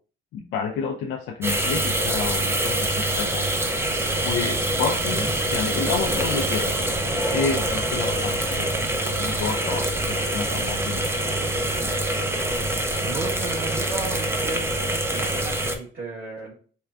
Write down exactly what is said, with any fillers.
بعد كده قُلت لنفسك إن فيها وهتروح وهتكسب. وبرضه يعني في الأول خالص كده، إيه أنا كده وقّفت، المشوار خلاص كده مثلًا تحديدًا. بُص، الموضوع مختلف عشان ت